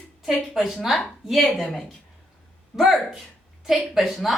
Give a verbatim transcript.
tek başına ye demek. Work tek başına